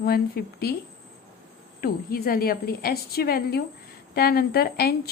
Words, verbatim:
One fifty to ही झाली आपली एसची value. त्यानंतर एनची